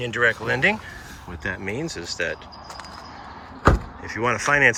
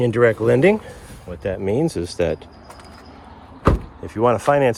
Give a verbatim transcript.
Indirect lending, what that means is that if you want to finance